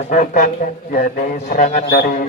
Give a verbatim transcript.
Lanjutkan yakni serangan dari